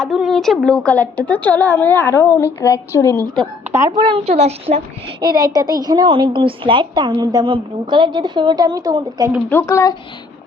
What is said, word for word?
আদুল নিয়েছে ব্লু কালারটা। তো চলো আমরা আরও অনেক রাইড চড়ে নিই। তো তারপরে আমি চলে আসলাম এই রাইডটাতে। এখানে অনেকগুলো স্লাইড, তার মধ্যে আমার ব্লু কালার যেটা ফেভারিট, আমি তোমাদেরকে আগে ব্লু কালার